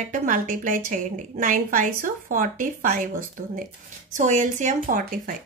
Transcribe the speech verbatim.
Multiply చేయండి. Nine fives forty five వస్తుంది. So LCM forty five.